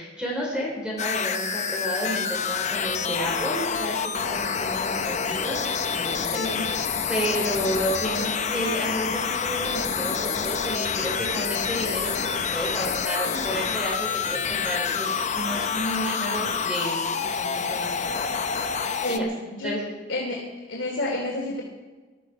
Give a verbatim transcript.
Yo no sé, yo no lo nunca he probado ni tengo conocimiento de agua, pero lo que sí que a mí me creo que con ese dinero que se puede ahorrar por ese pedazo que puedes comprar es no es muy mejor de que son mucho más caras. Ellas, Eh, ¿sabes? yo en, en esa, en ese sí te